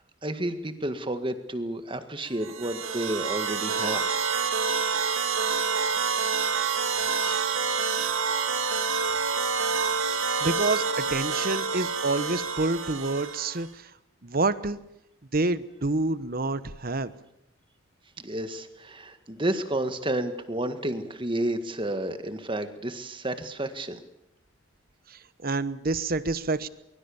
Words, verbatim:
I feel people forget to appreciate what they already have. Because attention is always pulled towards what they do not have. Yes, this constant wanting creates, uh, in fact, dissatisfaction. And dissatisfaction